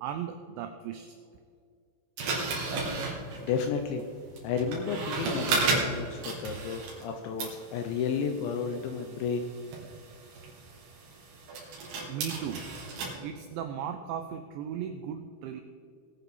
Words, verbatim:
and the twist. Definitely. I remember thinking about books for purpose. Afterwards, I really burrowed into my brain. Me too. It's the mark of a truly good thrill